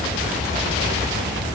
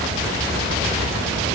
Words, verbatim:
(no speech)